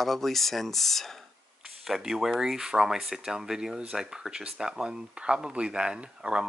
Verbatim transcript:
probably since February for all my sit-down videos. I purchased that one probably then, around